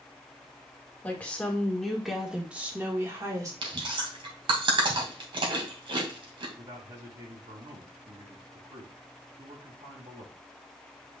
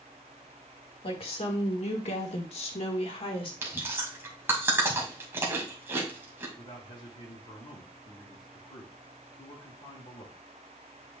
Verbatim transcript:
like some new-gathered snowy hyacinth. Without hesitating for a moment, he managed the crew, who were confined below.